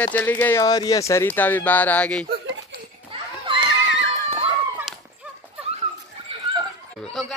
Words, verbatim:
चली गई और ये सरिता भी बाहर आ गई। तो